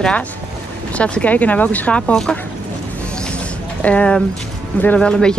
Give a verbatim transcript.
We zaten te kijken naar welke schapenhokken. Um, we willen wel een beetje